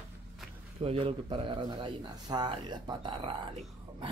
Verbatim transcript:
Yo lo que para agarrar una gallina asada y las patas raras.